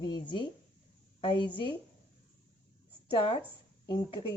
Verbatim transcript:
V G, I G starts increasing.